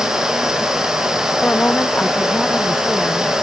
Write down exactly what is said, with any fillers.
For a moment I could not understand.